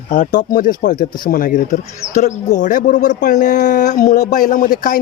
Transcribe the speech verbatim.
टॉपमध्येच पळतात तसं म्हणा गेलं तर तर घोड्याबरोबर पळण्यामुळं बैलामध्ये काय